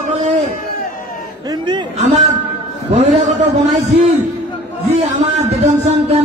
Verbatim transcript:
আমাক বহিৰাগত বনাইছিল যি আমাৰ ডিটেনশ্যন